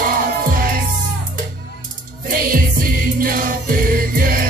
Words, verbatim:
A flex, they see nothing.